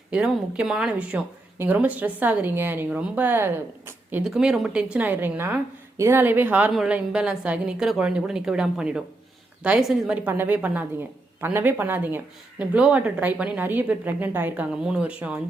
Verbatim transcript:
இது ரொம்ப முக்கியமான விஷயம். நீங்கள் ரொம்ப ஸ்ட்ரெஸ் ஆகுறீங்க, நீங்கள் ரொம்ப எதுக்குமே ரொம்ப டென்ஷன் ஆகிடுறீங்கன்னா இதனாலேயே ஹார்மோன்லாம் இம்பேலன்ஸ் ஆகி நிற்கிற குழந்தை கூட நிற்க விடாமல் பண்ணிவிடும். தயவு செஞ்சு இது மாதிரி பண்ணவே பண்ணாதீங்க பண்ணவே பண்ணாதீங்க இந்த க்ளோ வாட்டர் ட்ரை பண்ணி நிறைய பேர் ப்ரெக்னென்ட் ஆகிருக்காங்க. மூணு வருஷம் அஞ்சு